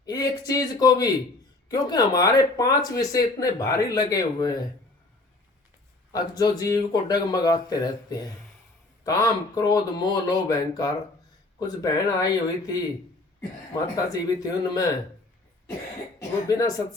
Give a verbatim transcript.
एक चीज को भी, क्योंकि हमारे पांच विषय इतने भारी लगे हुए हैं अब जो जीव को डगमगाते रहते हैं, काम क्रोध मोह लोभ अहंकार। कुछ बहन आई हुई थी, माता जी भी थी उनमें, वो बिना सत्संग